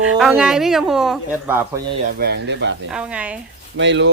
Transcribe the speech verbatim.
เอาไงพี่กำพูเฮ็ดบาปพญาแหวงได้บาปสิเอาไงไม่รู้